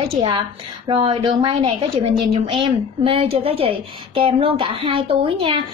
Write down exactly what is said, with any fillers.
các chị ạ. À. Rồi đường may này các chị mình nhìn dùm em, mê chưa các chị, kèm luôn cả hai túi nha.